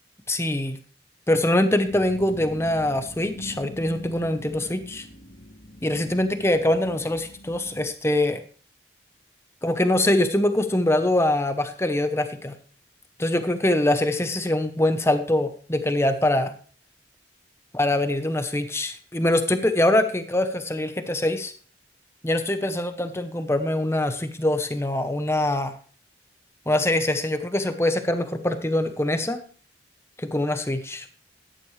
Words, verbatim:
Sí, personalmente ahorita vengo de una Switch, ahorita mismo tengo una Nintendo Switch y recientemente que acaban de anunciar los Switch dos, este, como que no sé, yo estoy muy acostumbrado a baja calidad gráfica. Entonces yo creo que la Series S sería un buen salto de calidad para, para venir de una Switch. Y me lo estoy, pe- y ahora que acaba de salir el G T A seis, ya no estoy pensando tanto en comprarme una Switch dos, sino una, una Series S. Yo creo que se puede sacar mejor partido con esa que con una Switch.